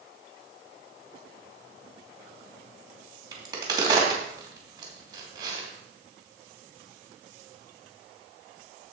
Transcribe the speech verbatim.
(no speech)